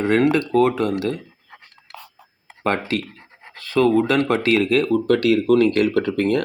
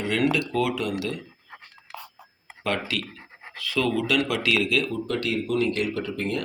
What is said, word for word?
ரெண்டு கோட் வந்து பட்டி. ஸோ உட்டன் பட்டி இருக்குது, உட்பட்டி இருக்கும், நீங்கள் கேள்விப்பட்டிருப்பீங்க.